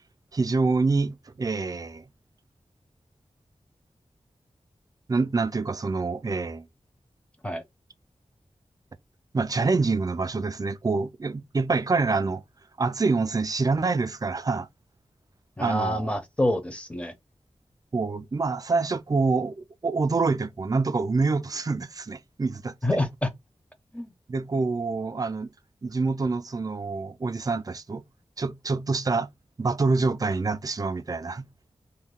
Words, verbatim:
非常に、えー、なん、なんていうか、その、えー、はい。まあ、チャレンジングな場所ですね。こう、ややっぱり彼ら、あの、熱い温泉知らないですから、あああ、まの、あそうですね。こう、まあ、最初、こう、お驚いて、こう、なんとか埋めようとするんですね。水たちで。で、こう、あの、地元のその、おじさんたちと、ちょ、ちょっとしたバトル状態になってしまうみたいな。